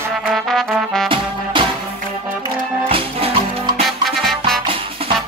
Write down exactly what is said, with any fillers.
(no speech)